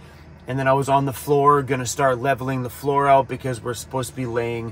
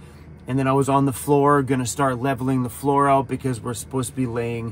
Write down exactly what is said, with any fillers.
And then I was on the floor, gonna start leveling the floor out because we're supposed to be laying